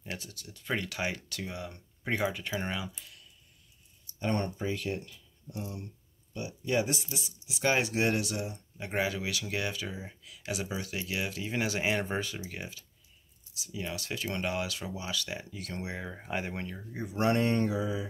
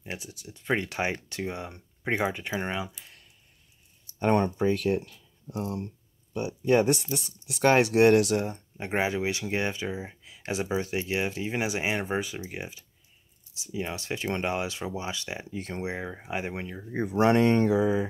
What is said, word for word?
It's it's it's pretty tight to um pretty hard to turn around. I don't want to break it. Um, but yeah, this this this guy is good as a a graduation gift or as a birthday gift, even as an anniversary gift. It's, you know, it's fifty-one dollars for a watch that you can wear either when you're you're running or